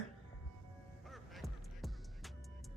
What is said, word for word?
(no speech)